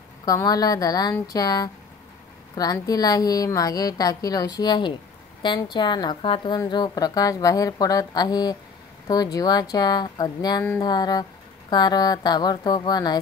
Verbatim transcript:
कमलदलांच्या क्रांतीलाही मागे टाकील अशी आहे. त्यांच्या नखातून जो प्रकाश बाहेर पडत आहे तो जीवाच्या अज्ञानांधकार ताबडतोब नाहीसा